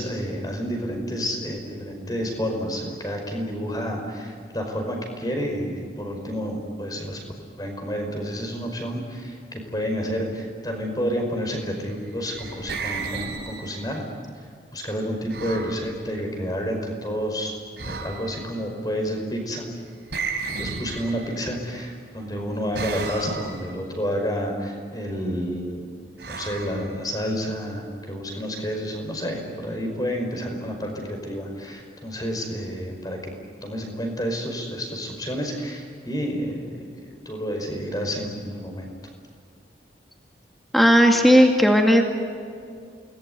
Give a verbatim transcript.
eh, hacen diferentes, eh, diferentes formas. Cada quien dibuja la forma que quiere y por último pues se las pueden comer. Entonces es una opción que pueden hacer. También podrían ponerse creativos con, con, con, con cocinar, buscar algún tipo de receta y crearla entre todos, algo así como puede ser pizza. Entonces busquen una pizza donde uno haga la pasta, donde el otro haga el, no sé, la, la salsa, que busquen los quesos, no sé, por ahí pueden empezar con la parte creativa. Entonces, eh, para que tomes en cuenta estos, estas opciones y eh, tú lo decidirás en el momento. Ah, sí, qué buena